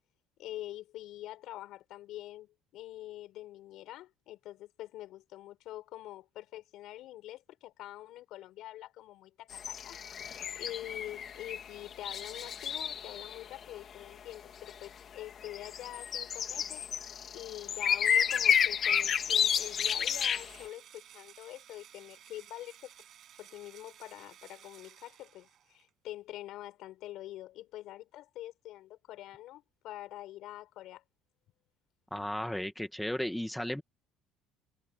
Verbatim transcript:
eh, y fui a trabajar también eh, de niñera, entonces pues me gustó mucho como perfeccionar el inglés porque acá uno en Colombia habla como muy taca-taca y, y si te habla un nativo te habla muy rápido y tú no entiendes, pero pues estuve allá cinco meses y ya uno como que con el, el día a día solo escuchando eso y tener que valerse por, por sí mismo para, para comunicarse, pues te entrena bastante el oído. Y pues ahorita estoy estudiando coreano para ir a Corea. Ah, ve, qué chévere. ¿Y sale